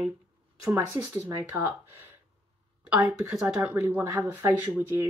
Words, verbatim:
for my sister's makeup, I because I don't really want to have a facial with you,